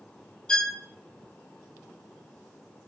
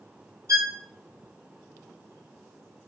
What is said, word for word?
(no speech)